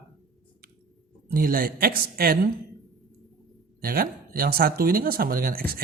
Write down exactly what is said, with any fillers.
nilai xn, ya kan? Yang satu ini kan sama dengan xn.